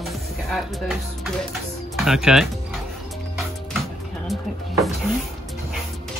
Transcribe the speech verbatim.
to get out with those grips. Okay. If I can, hopefully.